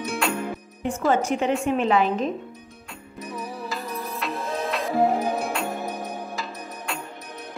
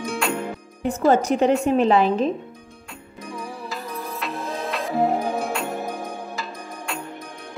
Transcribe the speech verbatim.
इसको अच्छी तरह से मिलाएंगे।